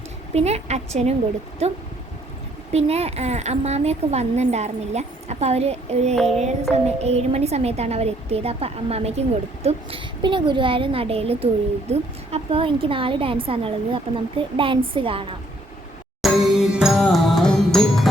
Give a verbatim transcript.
പിന്നെ അച്ഛനും കൊടുത്തു. പിന്നെ അമ്മാമ്മയൊക്കെ വന്നിട്ടുണ്ടായിരുന്നില്ല. അപ്പോൾ അവർ ഒരു ഏഴര സമയം ഏഴ് മണി സമയത്താണ് അവർ എത്തിയത്. അപ്പോൾ അമ്മാമ്മയ്ക്കും കൊടുത്തു. പിന്നെ ഗുരുവായൂർ നടയിൽ തൊഴുതു. അപ്പോൾ എനിക്ക് നാല് ഡാൻസാണുള്ളത്. അപ്പോൾ നമുക്ക് ഡാൻസ് കാണാം.